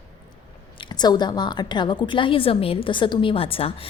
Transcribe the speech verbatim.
चौदावा अठरावा कुठलाही जमेल तसं तुम्ही वाचा.